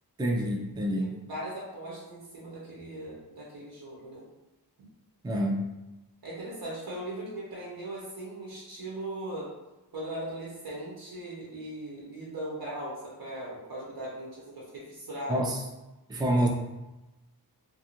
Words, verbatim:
Entendi, entendi. Várias apostas em cima daquele, daquele jogo, né? Aham. É interessante. Foi um livro que me prendeu assim, estilo quando eu era adolescente e li Dan Brown, sabe qual é? O Código da Vinci, assim, que eu fiquei fissurada. Nossa, famosa.